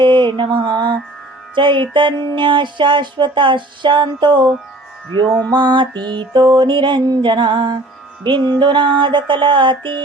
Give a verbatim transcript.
नमः। चैतन्य शाश्वता शांतो व्योमातीतो निरंजना बिंदुनाद कलाती